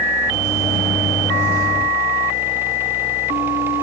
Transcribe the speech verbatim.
(no speech)